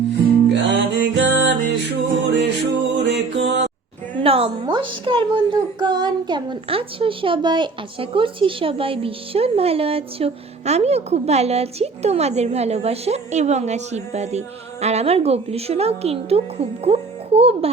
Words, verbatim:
গানে গানে সুরে সুরে নমস্কার বন্ধুগণ, কেমন আছো সবাই? আশা করছি সবাই ভীষণ ভালো আছো। আমিও খুব ভালো আছি তোমাদের ভালোবাসা এবং আশীর্বাদে। আর আমার গোপলু সোনাও কিন্তু খুব খুব খুব